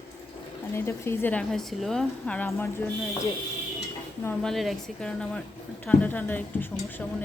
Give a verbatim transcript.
মানে এটা ফ্রিজে রাখা ছিল, আর আমার জন্য এই যে নর্মালে রাখছি, কারণ আমার ঠান্ডা ঠান্ডার একটু সমস্যা মনে